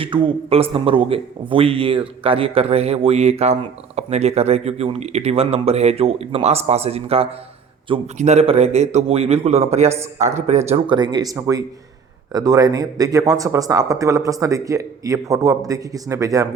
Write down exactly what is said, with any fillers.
Two plus number हो गए, वही ये कार्य कर रहे हैं, वो ये काम अपने लिए कर रहे हैं, क्योंकि उनकी एटी वन नंबर है जो एकदम आसपास है, जिनका जो किनारे पर रह गए, तो वो बिल्कुल अपना प्रयास आखिरी प्रयास जरूर करेंगे, इसमें कोई दो राय नहीं है। देखिए कौन सा प्रश्न, आपत्ति वाला प्रश्न देखिए, ये फोटो आप देखिए किसने भेजा है।